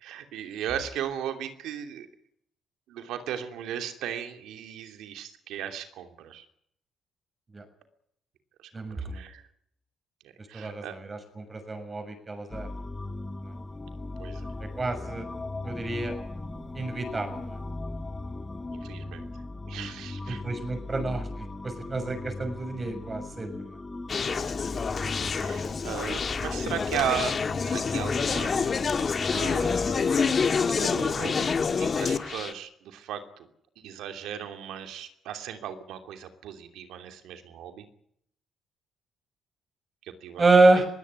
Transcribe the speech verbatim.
E eu acho que é um hobby que, de facto, as mulheres têm e existe, que é as compras. Yeah, As é muito compras. comum. É. Tens toda a Ah, razão. Ir às compras é um hobby que elas amam, não é? pois é, É quase, eu diria, inevitável, não é? infelizmente. Infelizmente para nós, porque depois nós é que gastamos o dinheiro quase sempre, não é? Ah, será que há pessoas, de facto, exageram, mas há sempre alguma coisa positiva nesse mesmo hobby que eu tive a ver? Ah,